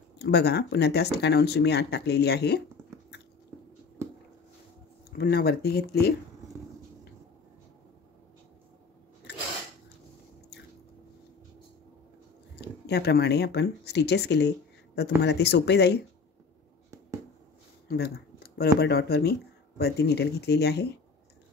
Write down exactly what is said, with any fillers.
बघा पुन्हा त्याच ठिकाणाहून सुई आत टाकलेली आहे. पुन्हा वरती घेतली. याप्रमाणे आपण स्टिचेस केले तर तुम्हाला ते सोपे जाईल. बघा बरोबर डॉटवर मी वरती निडल घेतलेली आहे